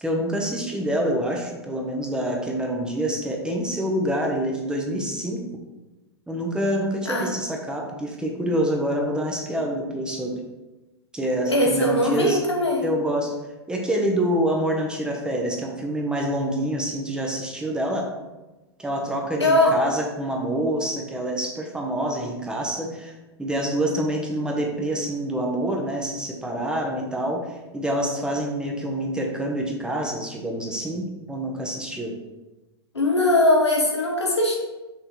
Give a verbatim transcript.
que eu nunca assisti dela, eu acho, pelo menos da Cameron Diaz, que é Em Seu Lugar, ele é de dois mil e cinco. Eu nunca, nunca tinha visto Ah, essa capa, e fiquei curioso agora, vou dar uma espiada depois sobre. Que é essa esse eu Cameron não vi Diaz, também. eu gosto. E aquele do Amor Não Tira Férias, que é um filme mais longuinho, assim, tu já assistiu dela? Que ela troca de Eu, casa com uma moça, que ela é super famosa, ricaça, e daí as duas estão meio que numa deprê, assim, do amor, né, se separaram e tal, e daí elas fazem meio que um intercâmbio de casas, digamos assim, ou nunca assistiu? não, esse eu nunca assisti.